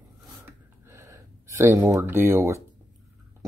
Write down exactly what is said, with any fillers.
Same ordeal with